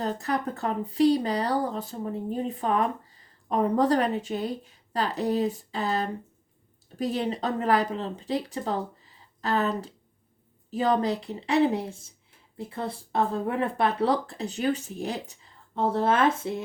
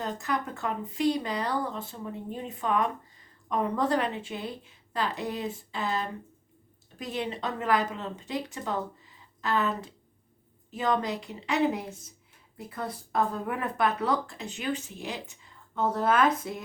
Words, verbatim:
a Capricorn female or someone in uniform or a mother energy that is um, being unreliable and unpredictable, and you're making enemies because of a run of bad luck as you see it, although I see